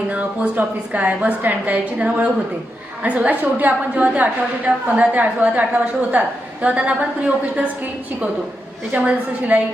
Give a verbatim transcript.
Post office काय, bus stand काय याची त्यांना ओळख होते. आणि सगळ्यात शेवटी आपण जेव्हा ते अठरा वर्षाच्या पंधरा ते सोळा ते अठरा वर्ष होतात तेव्हा त्यांना आपण प्री वोकेशनल स्किल शिकवतो. त्याच्यामध्ये जसं शिलाई